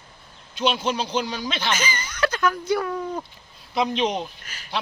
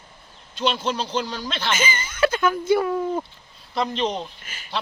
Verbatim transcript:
ชวนคนบางคนมันไม่ทำทำอยู่ทำอยู่ทำ